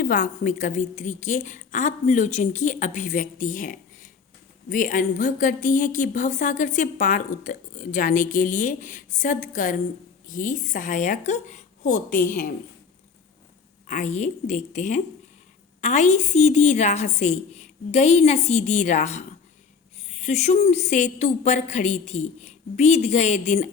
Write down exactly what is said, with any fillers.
वाक में कवित्री के आत्मलोचन की अभिव्यक्ति है। वे अनुभव करती हैं कि भवसागर से पार उतर जाने के लिए सद्कर्म ही सहायक होते हैं। आइए देखते हैं। आई सीधी राह से गई न सीधी राह, सुषुम्न सेतु पर खड़ी थी, बीत गए दिन